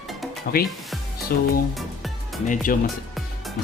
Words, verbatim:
Okay? So, medyo mas